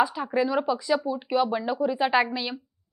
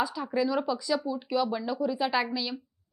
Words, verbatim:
राज ठाकरेंवर पक्षफूट किंवा बंडखोरीचा टॅग नाहीये.